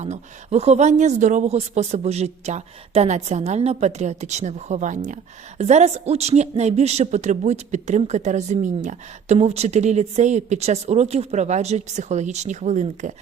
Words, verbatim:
виховання здорового способу життя та національно-патріотичне виховання. Зараз учні найбільше потребують підтримки та розуміння, тому вчителі ліцею під час уроків впроваджують психологічні хвилинки,